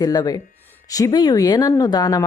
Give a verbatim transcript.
ಇಲ್ಲವೇ? ಶಿಬೆಯು ಏನನ್ನು ದಾನ